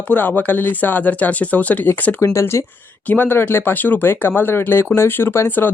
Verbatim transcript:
पूर आवक आलेली सहा हजार चारशे चौसष्ट एकसष्ट क्विंटलची. किमान दर भेटले पाचशे रुपये, कमाल दर भेटले एकोणावीसशे रुपये आणि सर्व